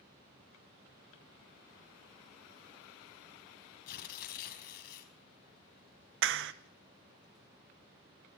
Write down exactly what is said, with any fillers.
(no speech)